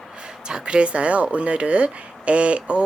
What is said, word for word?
자, 그래서요 오늘은 에오